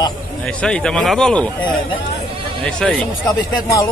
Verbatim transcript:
É isso aí, tá mandado o alô. É, né? É isso aí. Somos cabeça de um alô.